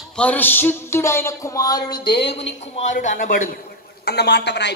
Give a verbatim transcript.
పరిశుద్ధుడైన కుమారుడు దేవుని కుమారుడు అనబడును అన్నమాట